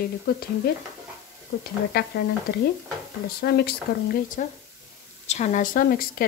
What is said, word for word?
कोथिंबीर कोथिंबीर टाकल्यानंतर हे थोडंसं मिक्स करून घ्यायचं. छान असं मिक्स केलं